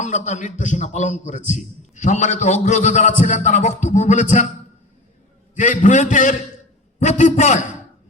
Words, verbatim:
আমরা তার নির্দেশনা পালন করেছি। সম্মানিত অগ্রজ যারা ছিলেন তারা বক্তব্য বলেছেন যে এই বুয়েটের কতিপয়